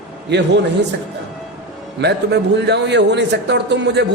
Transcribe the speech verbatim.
ये हो नहीं सकता। मैं तुम्हें भूल जाऊं ये हो नहीं सकता, और तुम मुझे